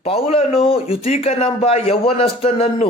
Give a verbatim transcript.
ಪೌಲನು ಯುತೀಕನೆಂಬ ಯೌವನಸ್ಥನನ್ನು